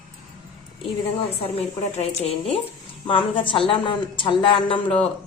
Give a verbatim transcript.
ఈ విధంగా ఒకసారి మీరు కూడా ట్రై చేయండి. మామూలుగా చల్ల అన్నం చల్ల అన్నంలో